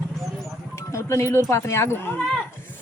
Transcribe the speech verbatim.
నోట్లో నీళ్ళు ఊరిపోతున్నాయి ఆగు.